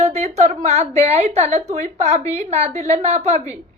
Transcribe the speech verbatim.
যদি তোর মা দেয় তাহলে তুই পাবি, না দিলে না পাবি।